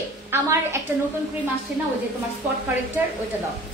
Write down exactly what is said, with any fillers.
আমার একটা নতুন ক্রিম আসছে না, ওই যে তোমার স্পট কারেক্টর, ওইটা দাও।